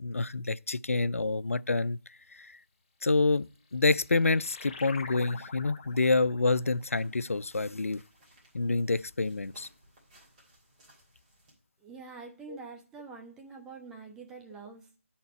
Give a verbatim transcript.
like chicken or mutton. So the experiments keep on going. You know, they are worse than scientists also, I believe, in doing the experiments. Yeah, I think that's the one thing about Maggie that loves